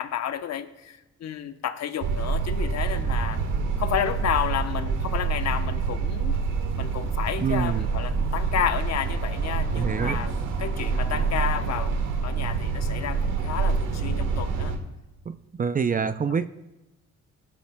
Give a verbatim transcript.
đảm bảo để có thể, ừm, tập thể dục nữa. Chính vì thế nên là không phải là lúc nào là mình không phải là ngày nào mình cũng mình cũng phải, a, Ừm. gọi là, tăng ca ở nhà như vậy nha. Mình Nhưng hiểu. mà cái chuyện mà tăng ca vào ở nhà thì nó xảy ra cũng khá là thường xuyên trong tuần á. Vậy thì, à, không biết